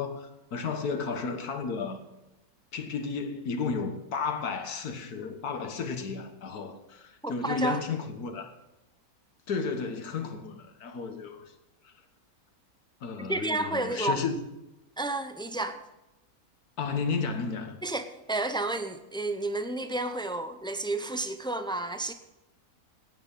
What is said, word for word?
我上次一个考试，他那个 P P T 一共有八百四十八百四十几页，然后就就也挺恐怖的。对对对，很恐怖的。然后就呃，这边会有那种，嗯，你讲。啊，你你讲你讲。就是呃，我想问你，呃，你们那边会有类似于复习课吗？新